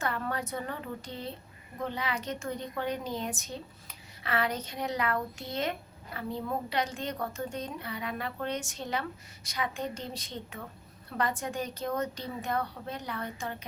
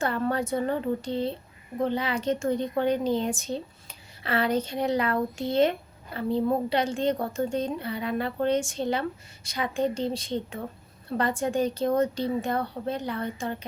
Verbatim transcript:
তো আম্মার জন্য রুটিগুলো আগে তৈরি করে নিয়েছি। আর এখানে লাউ দিয়ে আমি মুগ ডাল দিয়ে গতদিন রান্না করেছিলাম, সাথে ডিম সিদ্ধ। বাচ্চাদেরকেও ডিম দেওয়া হবে লাউয়ের তরকারি।